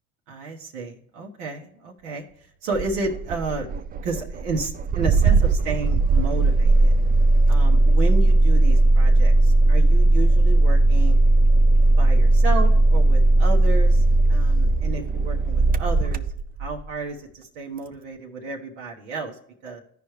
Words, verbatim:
I see. Okay. Okay. So is it uh because in s- in a sense of staying motivated, um, when you do these projects, are you usually working by yourself or with others? Um, and if you're working with others, how hard is it to stay motivated with everybody else? Because